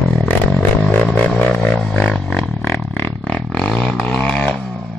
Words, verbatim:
(no speech)